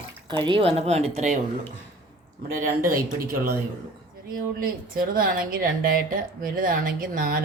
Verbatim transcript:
കഴുകി വന്നപ്പോൾ വേണ്ട ഇത്രയേ ഉള്ളൂ. നമ്മുടെ രണ്ട് കൈപ്പിടിക്കുള്ളതേ ഉള്ളൂ. ചെറിയ ഉള്ളി ചെറുതാണെങ്കിൽ രണ്ടായിട്ട്, വലുതാണെങ്കിൽ നാല്